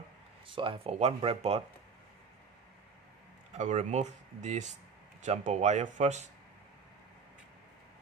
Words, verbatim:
So I have a one breadboard. I will remove this jumper wire first.